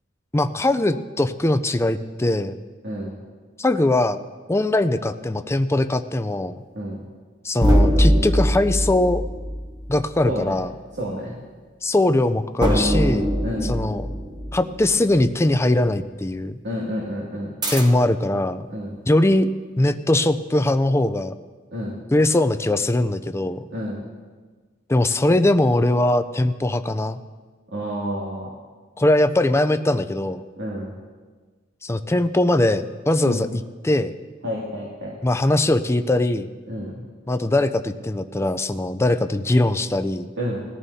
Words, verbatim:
まあ、家具と服の違いって、うん。家具はオンラインで買っても店舗で買っても、うん。その、結局配送がかかるそうね。から、そうね。送料もかかるし、うん。その、買ってすぐに手に入らないっていううんうん点もあるから、うんうん。よりネットショップ派の方がうん。うん。増えそうな気はするんだけど、うん。でもそれでも俺は店舗派かな。ああ。これはやっぱり前も言ったんだけど、うん。その店舗までわざわざ行っうん。て、はいはいはい。まあ話を聞いたり、うん。まああと誰かと言ってんだったら、その誰かと議論したり、うん。